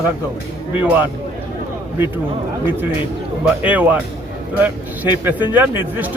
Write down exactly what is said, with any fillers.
থাকতো B one B two B three বা এ one সেই প্যাসেঞ্জার নির্দিষ্ট